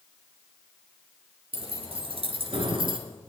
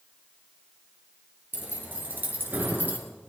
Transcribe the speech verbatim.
(no speech)